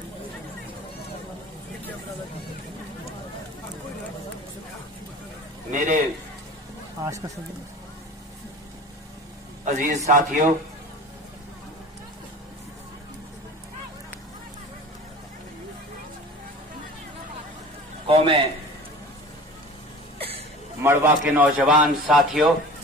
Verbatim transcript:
मेरे अजीज साथियों, कौमे मड़वा के नौजवान साथियों,